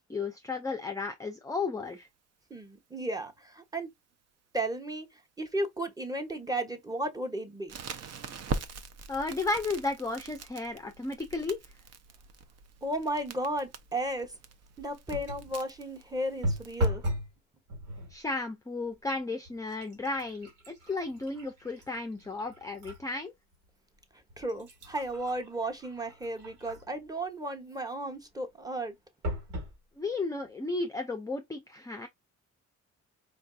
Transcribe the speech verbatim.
Your struggle era is over. Hmm, yeah. And tell me, if you could invent a gadget, what would it be? Uh, devices that washes hair automatically. Oh my god, yes. The pain of washing hair is real. Shampoo, conditioner, drying. It's like doing a full time job every time. True. I avoid washing my hair because I don't want my arms to hurt. We no- need a robotic hand